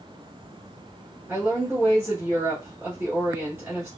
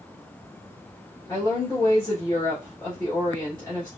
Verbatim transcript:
I learned the ways of Europe, of the Orient, and of